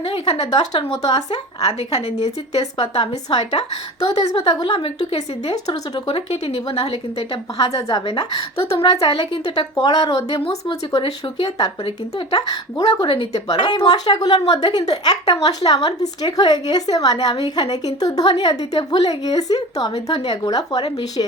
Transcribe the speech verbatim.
এখানে দশটার মতো আছে। আর এখানে নিয়েছি তেজপাতা আমি ছয়টা। তো তেজপাতাগুলো আমি একটু কেচি দিয়ে ছোটো ছোটো করে কেটে নিব, নাহলে কিন্তু এটা ভাজা যাবে না। তো তোমরা চাইলে কিন্তু এটা কড়া রোদে মুচমুচি করে শুকিয়ে তারপরে কিন্তু এটা গুঁড়া করে নিতে পারো। এই মশলাগুলোর মধ্যে কিন্তু একটা মশলা আমার মিস্টেক হয়ে গিয়েছে, মানে আমি এখানে কিন্তু ধনিয়া দিতে ভুলে গিয়েছি। তো আমি ধনিয়া গুঁড়া পরে মিশিয়ে